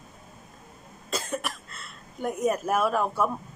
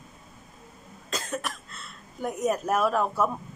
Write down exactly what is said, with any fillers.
ละเอียดแล้วเราก็